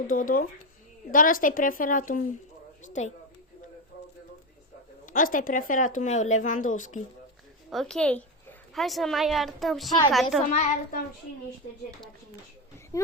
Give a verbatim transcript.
Dodo. Dar ăsta e preferatul. Stai. Ăsta e preferatul meu, Lewandowski. Ok. Hai să mai arătăm și Haide să mai arătăm și niște G T A cinci.